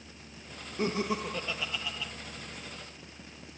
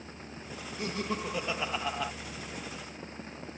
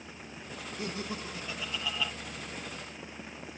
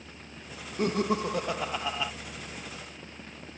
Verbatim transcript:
(no speech)